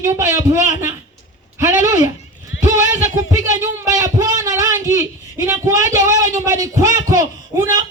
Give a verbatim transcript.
nyumba ya Bwana. Haleluya. Tuweze kupiga nyumba ya Bwana rangi. Inakuwaje wewe nyumbani kwako una